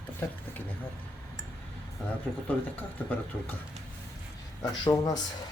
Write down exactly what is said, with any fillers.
Так, таки не гарно. Треба приготувати, як температурка. А що у нас